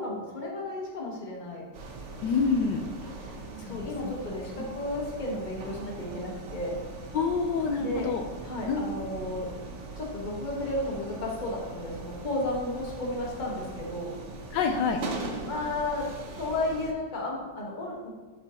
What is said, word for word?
それが大事かもしれない。うん、そう今ちょっとね資格試験の勉強しなきゃいけなくて、おーなるほど、はい、うん、あのちょっと独学でやるの難しそうだったのでその講座の申し込みはしたんですけど、はいはい、まあとはいえなんかあの